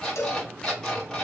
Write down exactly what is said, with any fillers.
(no speech)